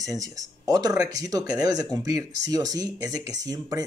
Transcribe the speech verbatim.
licencias. Otro requisito que debes de cumplir sí o sí es de que siempre